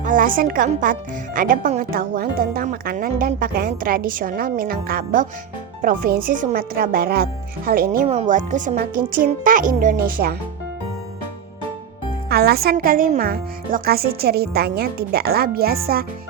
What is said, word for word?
Alasan keempat, ada pengetahuan tentang makanan dan pakaian tradisional Minangkabau, Provinsi Sumatera Barat. Hal ini membuatku semakin cinta Indonesia. Alasan kelima, lokasi ceritanya tidaklah biasa.